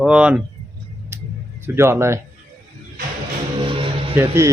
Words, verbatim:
คนสุดยอดเลยเจที่